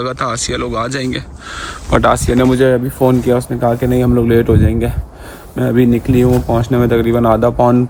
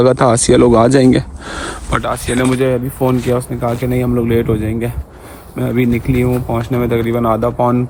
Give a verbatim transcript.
लगा था आसिया लोग आ जाएंगे, बट आसिया ने मुझे अभी फ़ोन किया, उसने कहा कि नहीं हम लोग लेट हो जाएंगे। मैं अभी निकली हूँ, पहुँचने में तकरीबन आधा पौन